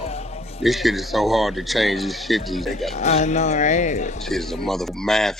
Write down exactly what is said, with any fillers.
This shit is so hard to change. This shit, these I know, right? Shit is a mother math.